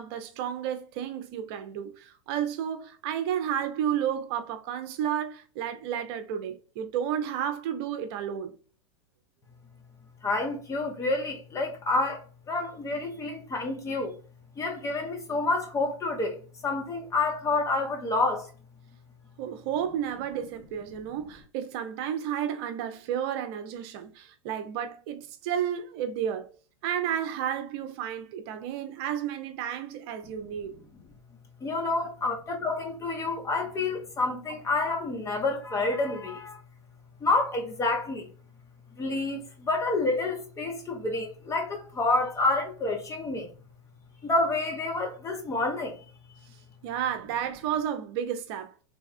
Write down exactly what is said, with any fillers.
the strongest things you can do. Also, I can help you look up a counselor let, later today. You don't have to do it alone. Thank you, really. Like, I am really feeling thank you. You have given me so much hope today, something I thought I would lost. Ho- Hope never disappears, you know. It sometimes hide under fear and exhaustion, like, but it's still there. And I'll help you find it again as many times as you need. You know, after talking to you, I feel something I have never felt in weeks. Not exactly relief, but a little space to breathe, like the thoughts aren't crushing me the way they were this morning. Yeah, that was a big step.